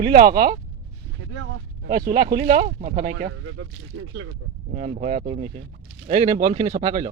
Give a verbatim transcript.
খুলি ল আকৌ ঐ চোলা খুলি ল মাথা নাইকিয়া ইমান ভয়া তোৰ নিচে এইখিনি বনখিনি চফা কৰি ল